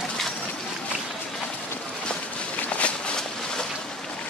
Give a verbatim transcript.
(no speech)